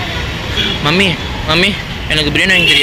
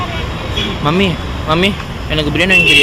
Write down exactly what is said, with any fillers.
Mummy mummy எனக்கு பிரியாணி வாங்கி தெரியும்.